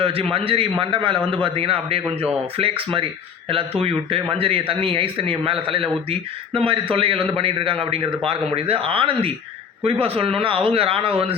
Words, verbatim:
வச்சு மஞ்சரி மண்டை மேலே வந்து பார்த்தீங்கன்னா அப்படியே கொஞ்சம் ஃப்ளேக்ஸ் மாதிரி எல்லாம் தூவி விட்டு மஞ்சரியை தண்ணி ஐஸ் தண்ணியை மேலே தலையில் ஊற்றி இந்த மாதிரி தொல்லைகள் வந்து பண்ணிகிட்டு இருக்காங்க அப்படிங்கிறது பார்க்க முடியுது. ஆனந்தி குறிப்பாக சொல்லணுன்னா அவங்க ராணுவ வந்து